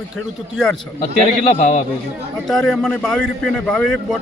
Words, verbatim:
ખેડૂતો તૈયાર છે. અત્યારે કેટલા ભાવ આપે છે? અત્યારે મને બાવીસ રૂપિયા ભાવે એક બોટલ